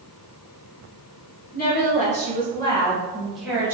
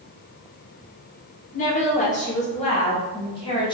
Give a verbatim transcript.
Nevertheless, she was glad when the carriage